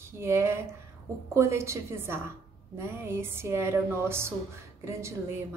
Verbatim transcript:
que é o coletivizar, né? Esse era o nosso grande lema